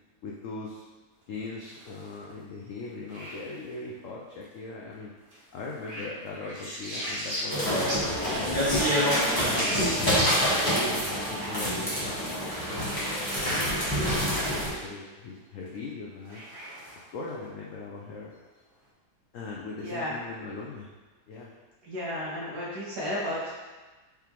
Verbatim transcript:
with those games uh, in the hill, you know, very, very hot Shakira. I mean, I remember that I was Shakira, and that was her video, man. Of course, I remember about her. And with the same Yeah. thing with Maluma. Yeah. Yeah, and what you said about